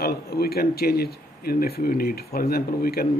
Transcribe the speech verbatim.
we can change it in if we need. For example, we can